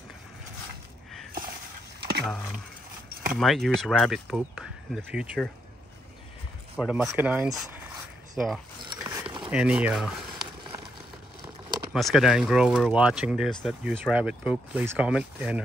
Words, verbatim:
Um, I might use rabbit poop in the future for the muscadines. So any uh, muscadine grower watching this that use rabbit poop, please comment and